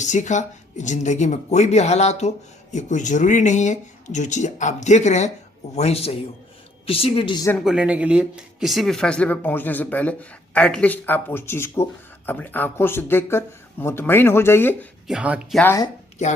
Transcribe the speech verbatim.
सीखा ज़िंदगी में कोई भी हालात हो, ये कोई ज़रूरी नहीं है जो चीज़ आप देख रहे हैं वही सही हो। किसी भी डिसीजन को लेने के लिए, किसी भी फैसले पर पहुंचने से पहले एटलीस्ट आप उस चीज़ को अपनी आंखों से देखकर मुतमईन हो जाइए कि हाँ क्या है,